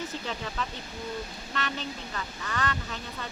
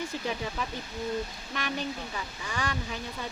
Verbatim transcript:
Sudah dapat Ibu Naning tingkatkan, hanya saja